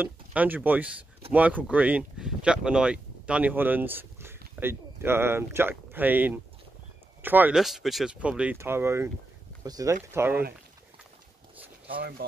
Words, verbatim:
Andrew Boyce, Michael Green, Jack Knight, Danny Hollins, a, um, Jack Payne trialist, which is probably Tyrone. What's his name? Tyrone. Tyrone.